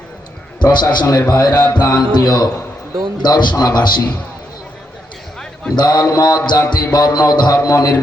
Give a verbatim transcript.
প্রশাসনের ভাইরা, প্রাণপ্রিয় দর্শনাবাসী, দল মত জাতি বর্ণ ধর্ম